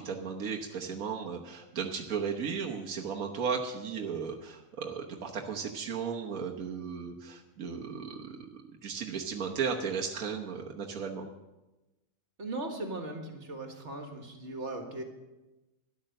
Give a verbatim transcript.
Il t'a demandé expressément, heu, d'un petit peu réduire ou c'est vraiment toi qui, heu heu, de par ta conception, heu, de de du style vestimentaire, t'es restreint, heu, naturellement? Non, c'est moi-même qui me suis restreint. Je me suis dit: «Ouais, OK».